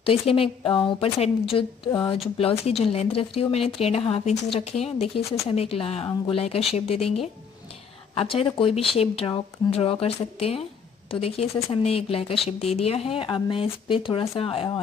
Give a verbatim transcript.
तो इसलिए मैं ऊपर साइड जो जो ब्लाउज़ की जो लेंथ रख रही हूँ मैंने थ्री एंड हाफ इंचज़ रखे हैं। देखिए इसमें से हम एक गोलाई का शेप दे देंगे। आप चाहे तो कोई भी शेप ड्रॉ ड्रॉ कर सकते हैं। तो देखिए इसमें से हमने एक गोलाई का शेप दे दिया है। अब मैं इस पर थोड़ा सा